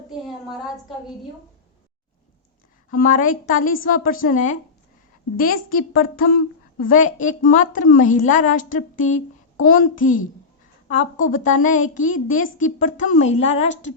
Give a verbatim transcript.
करते हैं हमारा आज का वीडियो। हमारा इकतालीसवां प्रश्न है, देश की प्रथम व एकमात्र महिला राष्ट्रपति कौन थी? आपको बताना है कि देश की प्रथम महिला राष्ट्रपति